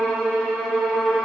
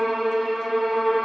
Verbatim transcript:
(no speech)